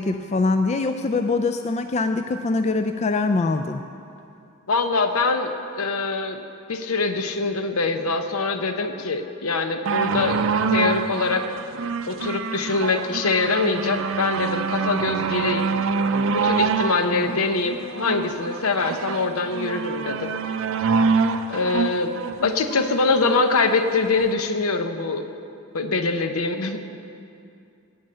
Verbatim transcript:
gerekir falan diye, yoksa böyle bodoslama kendi kafana göre bir karar mı aldın? Valla ben e, bir süre düşündüm Beyza. Sonra dedim ki yani burada teorik olarak oturup düşünmek işe yaramayacak. Ben dedim kafa göz gireyim. Bütün ihtimalleri deneyeyim. Hangisini seversem oradan yürürüm dedim. E, açıkçası bana zaman kaybettirdiğini düşünüyorum bu belirlediğim